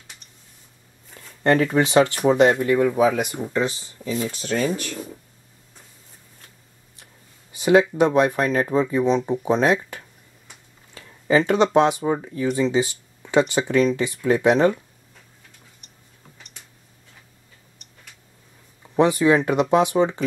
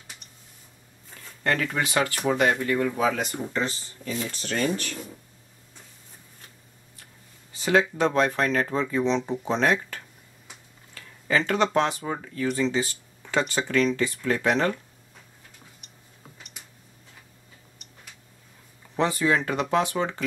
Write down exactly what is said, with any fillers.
and it will search for the available wireless routers in its range. Select the Wi-Fi network you want to connect. Enter the password using this touchscreen display panel. Once you enter the password,